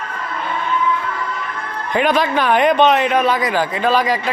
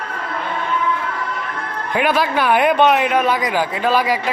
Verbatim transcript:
এটা থাক না, এ বড় এটা লাগে না, এটা লাগে একটা